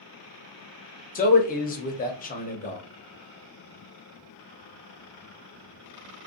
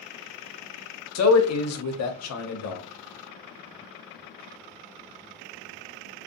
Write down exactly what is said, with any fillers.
So it is with that China doll.